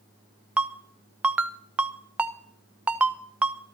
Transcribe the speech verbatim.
(no speech)